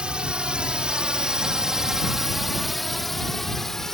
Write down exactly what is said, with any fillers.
(no speech)